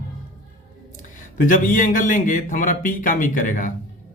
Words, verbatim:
तो जब E angle लेंगे तो हमारा पी काम ही करेगा,